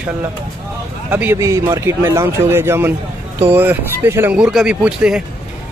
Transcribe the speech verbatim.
इंशाल्लाह। अभी अभी मार्केट में लॉन्च हो गए जामुन, तो स्पेशल अंगूर का भी पूछते हैं।